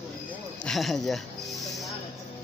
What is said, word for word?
Dạ.